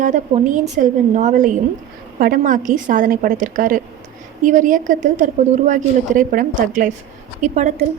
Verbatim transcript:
பொன்னியின் செல்வன் நாவலையும் படமாக்கி சாதனை படைத்திருக்காரு. இவர் இயக்கத்தில் தற்போது உருவாகியுள்ள திரைப்படம் தக் லைஃப். இப்படத்தில்